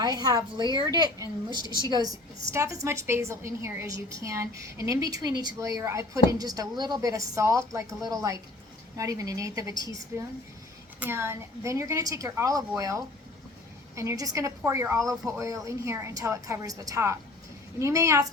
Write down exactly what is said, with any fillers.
I have layered it, and she goes, stuff as much basil in here as you can. And in between each layer, I put in just a little bit of salt, like a little, like, not even an eighth of a teaspoon. And then you're going to take your olive oil, and you're just going to pour your olive oil in here until it covers the top. And you may ask,